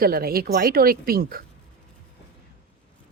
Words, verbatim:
Colour है, एक white और एक पिंक।